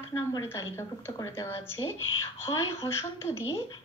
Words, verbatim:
নম্বরে তালিকাভুক্ত করে দেওয়া আছে, হয় হসন্ত দিয়ে